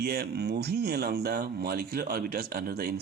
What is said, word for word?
A moving along the molecular orbitals under the